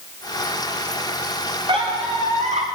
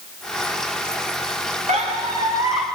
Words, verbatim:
(no speech)